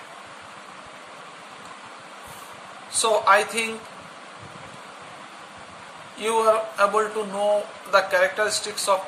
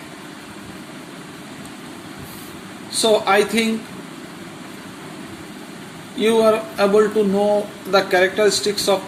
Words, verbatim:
So I think you are able to know the characteristics of